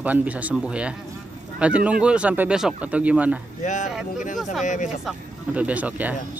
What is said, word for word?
Kapan bisa sembuh ya? Berarti nunggu sampai besok atau gimana? Ya, kemungkinan sampai besok. Sampai besok ya. Ya.